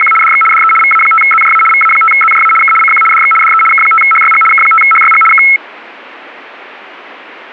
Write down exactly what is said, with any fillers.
(no speech)